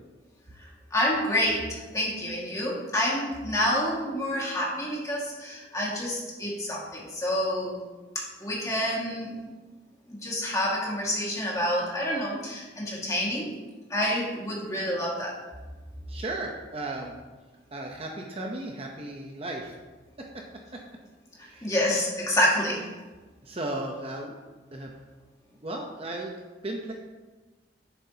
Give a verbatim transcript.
I'm great, thank you. And you? I'm now more happy because I just eat something. So we can just have a conversation about, I don't know, entertaining. I would really love that. Sure. Um, uh, happy tummy, happy life. Yes, exactly. So, uh, uh, well, I've been